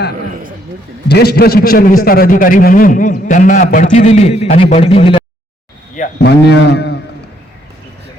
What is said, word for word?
ज्येष्ठ शिक्षण विस्तार अधिकारी म्हणून त्यांना बढती दिली आणि बढती दिल्या. मान्य